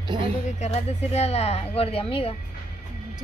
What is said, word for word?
¿Algo que querrás decirle a la gorda amiga?